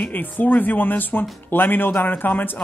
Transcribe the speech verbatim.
a full review on this one, let me know down in the comments.